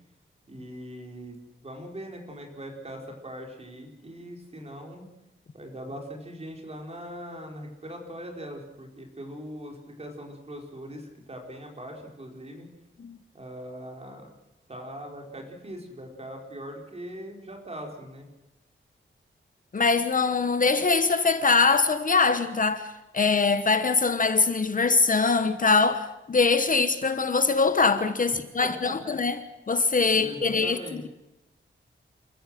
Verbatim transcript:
E vamos ver, né, como é que vai ficar essa parte aí, que senão vai dar bastante gente lá na, na recuperatória delas, porque pela explicação dos professores, que está bem abaixo, inclusive, ah, tá, vai ficar difícil, vai ficar pior do que já tá, assim, né? Mas não, não deixa isso afetar a sua viagem, tá? É, vai pensando mais assim na diversão e tal. Deixa isso pra quando você voltar, porque assim, não adianta, né? Você querer. Exatamente.